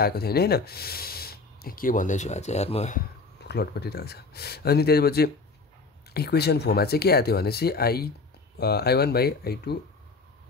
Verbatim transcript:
आएको थियो नि हैन के भन्दैछु आज यार म क्लट पटिरहेको छ अनि त्यसपछि इक्वेसन फोर मा चाहिँ के आएको थियो भने चाहिँ i i one by i two